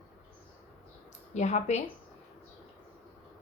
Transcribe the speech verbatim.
यहाँ पे